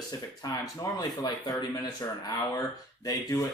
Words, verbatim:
specific times, normally for like thirty minutes or an hour. They do it